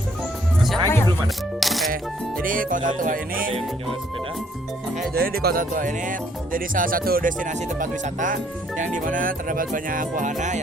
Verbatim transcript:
Siapa ya? Belum ada. Oke, jadi Kota Tua ini Oke, jadi di Kota Tua ini jadi salah satu destinasi tempat wisata yang dimana terdapat banyak wahana ya.